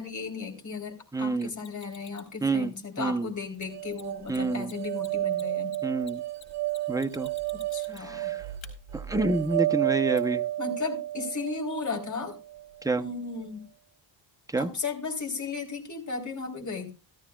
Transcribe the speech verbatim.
ये नहीं है कि अगर आपके हम्म। साथ रह रहे हैं या आपके हम्म। फ्रेंड्स हैं तो आपको हम्म। देख देख के वो मतलब हम्म। ऐसे डिवोटी बन गए हैं। हम्म। वही तो। अच्छा। लेकिन वही है अभी। मतलब इसीलिए वो हो रहा था। क्या? हम्म। क्या? अपसेट बस इसीलिए थी कि मैं भी वहां पे गई।